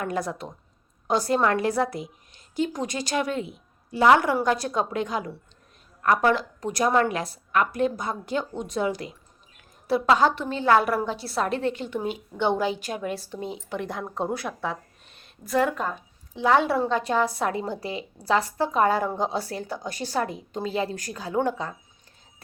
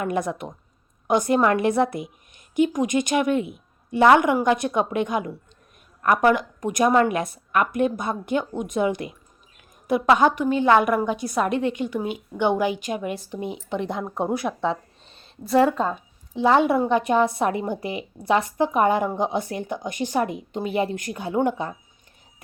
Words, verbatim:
आणला जातो. असे मानले जाते की पूजेच्या वेळी लाल रंगाचे कपडे घालून आपण पूजा मांडल्यास आपले भाग्य उजळते. तर पहा, तुम्ही लाल रंगाची साडी देखील तुम्ही गौराईच्या वेळेस तुम्ही परिधान करू शकतात. जर का लाल रंगाच्या साडीमध्ये जास्त काळा रंग असेल तर अशी साडी तुम्ही या दिवशी घालू नका.